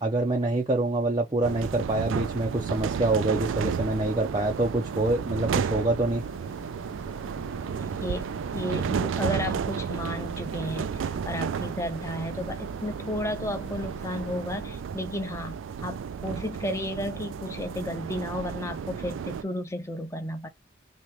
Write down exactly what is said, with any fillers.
अगर मैं नहीं करूँगा, मतलब पूरा नहीं कर पाया, बीच में कुछ समस्या हो गई जिस वजह से मैं नहीं कर पाया, तो कुछ हो मतलब कुछ होगा तो नहीं? ये ये अगर आप कुछ मान चुके हैं और आपकी श्रद्धा है तो इसमें थोड़ा तो आपको नुकसान होगा, लेकिन हाँ आप कोशिश करिएगा कि कुछ ऐसे गलती ना हो, वरना आपको फिर से शुरू से शुरू करना पड़े।